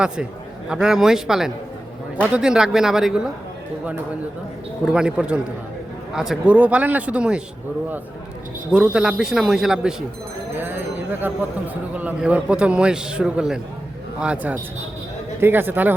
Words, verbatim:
আছে আপনারা মহিষ পালেন, কতদিন রাখবেন আবার এগুলো? কুরবানি পর্যন্ত। কুরবানি পর্যন্ত। আচ্ছা, গরুও পালেন না শুধু মহিষ? গরু আছে। গরুতে লাভ বেশি না মহিষে লাভ বেশি? এবার প্রথম শুরু করলাম, এবার প্রথম মহিষ শুরু করলেন। আচ্ছা আচ্ছা, ঠিক আছে তাহলে।